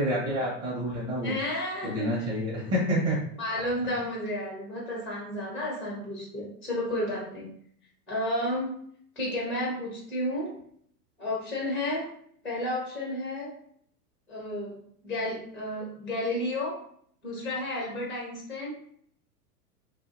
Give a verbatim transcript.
रहके अपना रूम लेना वो तो हैं? देना चाहिए। मालूम था मुझे यार, बहुत आसान, ज्यादा आसान पूछ दिया। चलो कोई बात नहीं। अम ठीक है, मैं पूछती हूँ। ऑप्शन है, पहला ऑप्शन है अ, गैल, अ, गैलीलियो। दूसरा है एल्बर्ट आइंस्टाइन।